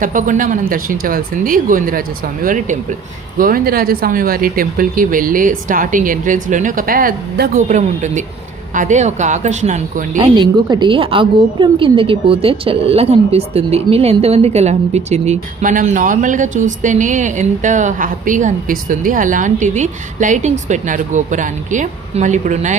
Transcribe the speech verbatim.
తప్పకుండా మనం దర్శించవలసింది గోవిందరాజస్వామి వారి టెంపుల్. గోవిందరాజస్వామి వారి టెంపుల్కి వెళ్ళే స్టార్టింగ్ ఎంట్రెన్స్లోనే ఒక పెద్ద గోపురం ఉంటుంది. అదే ఒక ఆకర్షణ అనుకోండి. అండ్ ఇంకొకటి, ఆ గోపురం కిందకి పోతే చల్లగా అనిపిస్తుంది. మీరు ఎంతమందికి అలా అనిపించింది? మనం నార్మల్గా చూస్తేనే ఎంత హ్యాపీగా అనిపిస్తుంది. అలాంటిది లైటింగ్స్ పెట్టినారు గోపురానికి. మళ్ళీ ఇప్పుడు